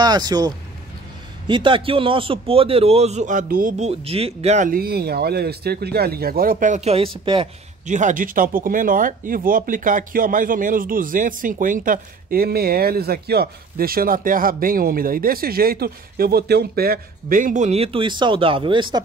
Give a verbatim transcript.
Ah, senhor. E tá aqui o nosso poderoso adubo de galinha. Olha aí, o esterco de galinha. Agora eu pego aqui, ó, esse pé de radite tá um pouco menor e vou aplicar aqui, ó, mais ou menos duzentos e cinquenta mililitros aqui, ó, deixando a terra bem úmida. E desse jeito eu vou ter um pé bem bonito e saudável. Esse tá